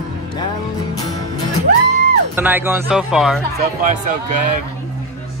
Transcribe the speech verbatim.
Natalie. The night going so far? So far, so good.